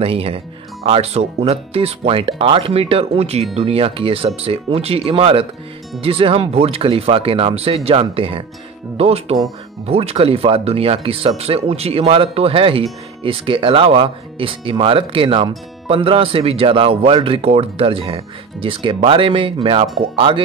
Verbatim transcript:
नहीं है। आठ सौ उनतीस पॉइंट आठ मीटर ऊंची दुनिया की ये सबसे ऊंची इमारत, जिसे हम बुर्ज खलीफा के नाम से जानते हैं। दोस्तों, बुर्ज खलीफा दुनिया की सबसे ऊंची इमारत तो है ही, इसके अलावा इस इमारत के नाम पंद्रह से भी ज़्यादा वर्ल्ड रिकॉर्ड दर्ज हैं, जिसके बारे में मैं आपको आगे